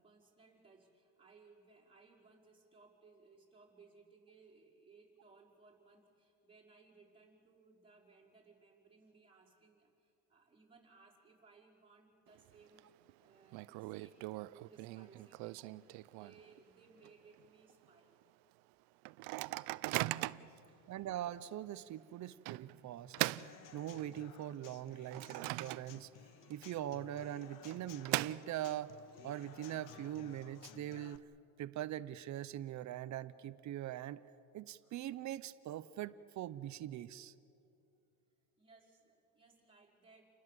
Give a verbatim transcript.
personal touch. I I once stopped stopped visiting a, a stall for months. When I returned to the vendor, remembering me asking, uh, even asked if I want the same. Uh, Microwave same door opening and closing. Take one. They, they made it me smile. And also the street food is very fast. No waiting for long like restaurants. If you order and within a minute uh, or within a few minutes, they will prepare the dishes in your hand and keep to your hand. Its speed makes perfect for busy days. Yes, yes, like that.